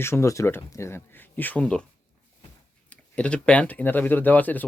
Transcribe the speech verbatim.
সুন্দর ছিল এটা, কি সুন্দর। এটা হচ্ছে প্যান্ট, ইনারটার ভিতরে দেওয়া আছে, এটা